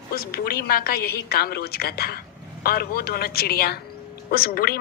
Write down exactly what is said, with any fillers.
उस बूढ़ी माँ का यही काम रोज का था और वो दोनों चिड़िया उस बूढ़ी